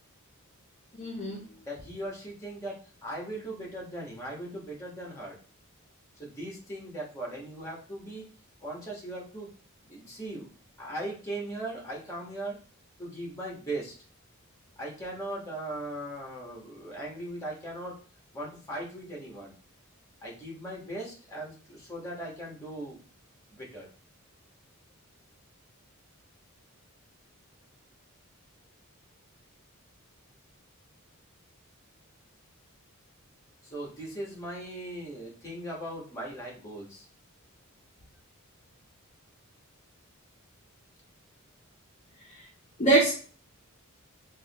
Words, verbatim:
that he or she think that I will do better than him, I will do better than her. So these things, that what, and you have to be conscious, you have to see, I came here, I come here to give my best. I cannot uh, angry with, I cannot want to fight with anyone. I give my best and so that I can do better. So this is my thing about my life goals. That's